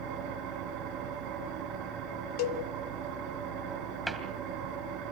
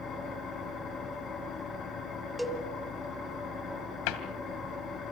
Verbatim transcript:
(no speech)